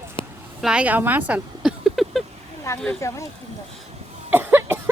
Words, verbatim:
ปลายก็เอามาสั่นล้างเลยจะไม่ให้กินหรอก